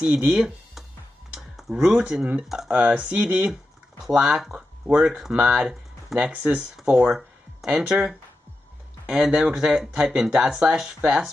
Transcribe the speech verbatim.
C D, Root, uh, C D, Clockwork Mod, Nexus four, enter, and then we're going to type in dot slash fast